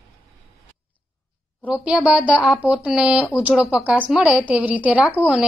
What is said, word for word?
રોપ્યા બાદ આ પોટને ઉજળો પ્રકાશ મળે તેવી રીતે રાખવું અને